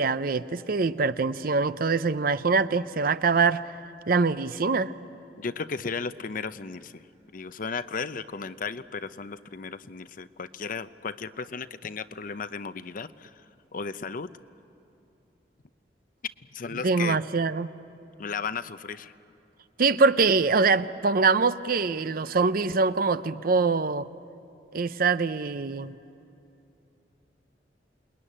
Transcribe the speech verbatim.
diabetes, que de hipertensión y todo eso. Imagínate, se va a acabar la medicina. Yo creo que serían los primeros en irse. Digo, suena cruel el comentario, pero son los primeros en irse. Cualquiera, cualquier persona que tenga problemas de movilidad o de salud, son los que Demasiado. la van a sufrir. Sí, porque, o sea, pongamos que los zombies son como tipo esa de